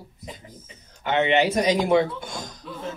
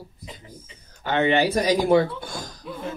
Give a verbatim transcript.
Alright, so any more